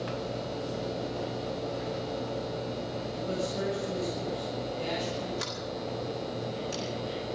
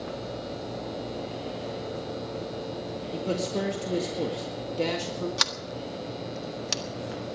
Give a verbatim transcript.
He put spurs to his horse. Dash, please.